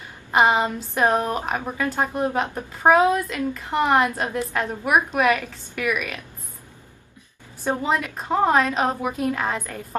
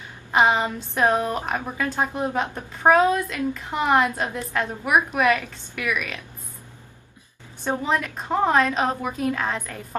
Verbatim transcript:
Um, so we're going to talk a little about the pros and cons of this as a workwear experience. So one con of working as a